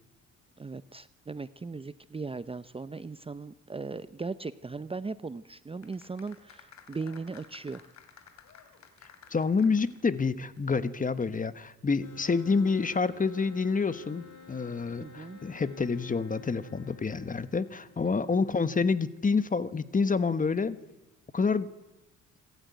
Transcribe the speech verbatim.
Evet. Demek ki müzik bir yerden sonra insanın, eee, gerçekten, hani, ben hep onu düşünüyorum, insanın beynini açıyor. Canlı müzik de bir garip ya böyle ya. Bir sevdiğin bir şarkıcıyı dinliyorsun. Hı hı. Ee, hep televizyonda, telefonda bir yerlerde. Ama onun konserine gittiğin fa- gittiğin zaman böyle o kadar